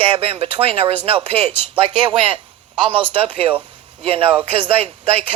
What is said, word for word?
scab in between. There was no pitch. Like, it went almost uphill, you know, because they, they